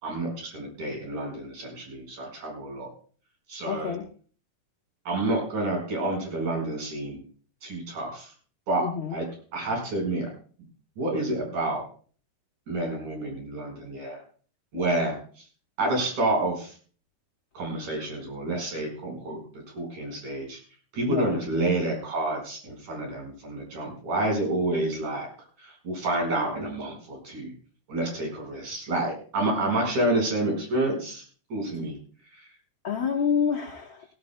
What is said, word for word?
I'm not just going to date in London, essentially. So I travel a lot. So okay. I'm not going to get onto the London scene too tough. But mm-hmm. I, I have to admit, what is it about men and women in London, yeah, where at the start of conversations, or let's say, quote unquote, the talking stage, people don't just lay their cards in front of them from the jump? Why is it always like, we'll find out in a month or two, or let's take a risk? Like, am, am I sharing the same experience? Talk to me. Um,